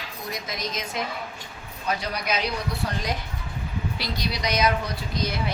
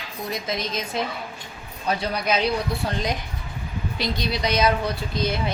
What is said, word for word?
पूरे तरीके से। और जो मैं कह रही हूँ वो तो सुन ले, पिंकी भी तैयार हो चुकी है।